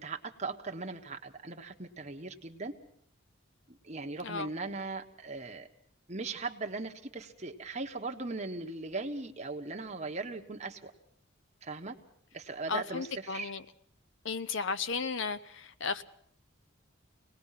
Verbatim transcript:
اتعقدت اكتر ما انا متعقده. انا بخاف من التغيير جدا، يعني رغم اه ان انا آه، مش حابه اللي انا فيه، بس خايفه برضو من ان اللي جاي او اللي انا هغير له يكون اسوأ. فاهمه؟ بس ابقى اه بدأت من فهمتك الصفر. يعني. انت عشان